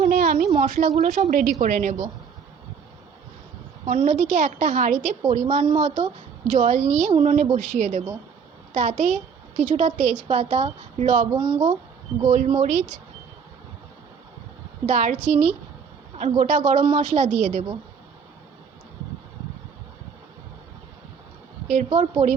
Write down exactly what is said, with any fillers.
এখানে আমি মশলাগুলো সব রেডি করে নেব। অন্যদিকে একটা হাঁড়িতে পরিমাণ মতো জল নিয়ে উনুনে বসিয়ে দেব। তাতে কিছুটা তেজপাতা, লবঙ্গ, গোলমরিচ, দারচিনি আর গোটা গরম মশলা দিয়ে দেব। এরপর পরি